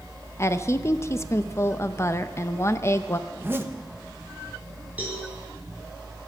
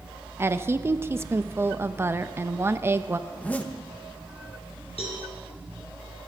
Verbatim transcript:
Add a heaping teaspoonful of butter and one egg white.